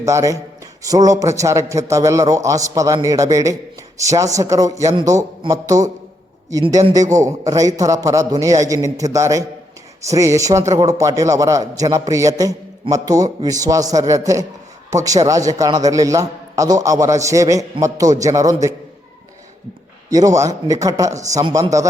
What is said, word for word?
ಇದ್ದಾರೆ. ಸುಳ್ಳು ಪ್ರಚಾರಕ್ಕೆ ತಾವೆಲ್ಲರೂ ಆಸ್ಪದ ನೀಡಬೇಡಿ. ಶಾಸಕರು ಎಂದು ಮತ್ತು ಹಿಂದೆಂದಿಗೂ ರೈತರ ಪರ ಧ್ವನಿಯಾಗಿ ನಿಂತಿದ್ದಾರೆ. ಶ್ರೀ ಯಶವಂತಗೌಡ ಪಾಟೀಲ್ ಅವರ ಜನಪ್ರಿಯತೆ ಮತ್ತು ವಿಶ್ವಾಸಾರ್ಹತೆ ಪಕ್ಷ ರಾಜಕಾರಣದಲ್ಲಿಲ್ಲ. ಅದು ಅವರ ಸೇವೆ ಮತ್ತು ಜನರೊಂದಿಗೆ ಇರುವ ನಿಕಟ ಸಂಬಂಧದ